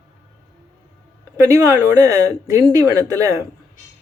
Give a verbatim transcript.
பெரியவாளோட திண்டிவனத்தில்